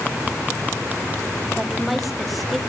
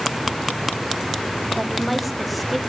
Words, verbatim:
That mice that stick